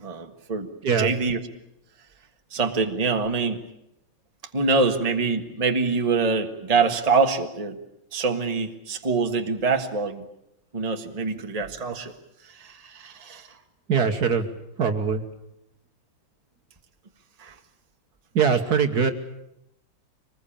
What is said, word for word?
uh, for yeah. J V or something. You know, I mean, who knows? Maybe maybe you would have got a scholarship. There are so many schools that do basketball. Who knows? Maybe you could have got a scholarship. Yeah, I should have, probably. Yeah, it's pretty good.